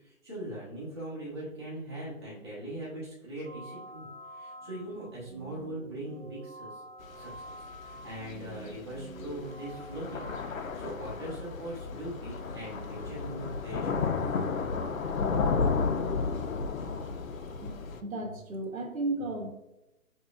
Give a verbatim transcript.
So learning from river can help, and daily habits create discipline. So you know a small rule bring big sus- success, and uh, rivers prove this slowly. So water supports beauty, and nature don't waste water. That's true. I think uh,